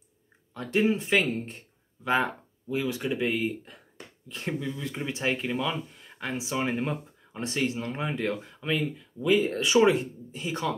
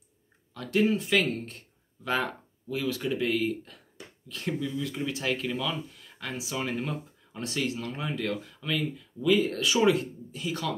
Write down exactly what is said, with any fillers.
I didn't think that we was going to be we was going to be taking him on and signing him up on a season-long loan deal. I mean, we surely he can't